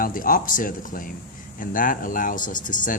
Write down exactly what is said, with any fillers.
the opposite of the claim, and that allows us to set